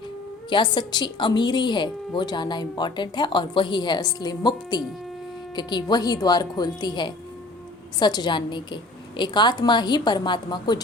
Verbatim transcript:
क्या सच्ची अमीरी है, वो जानना इम्पॉर्टेंट है। और वही है असली मुक्ति, क्योंकि वही द्वार खोलती है सच जानने के। एक आत्मा ही परमात्मा को